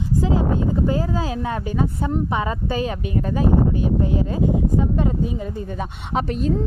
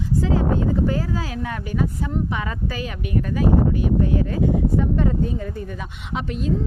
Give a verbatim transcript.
சரி, அப்போ இதுக்கு பெயர் தான் என்ன அப்படின்னா செம்பரத்தை அப்படிங்கிறது தான் இதனுடைய பெயர். செம்பருத்திங்கிறது இதுதான். அப்போ இந்த